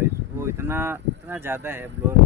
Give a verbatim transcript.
वो इतना इतना ज़्यादा है ब्लोअर।